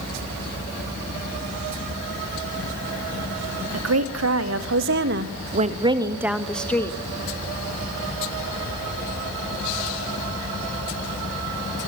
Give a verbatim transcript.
A great cry of Hosanna went ringing down the street.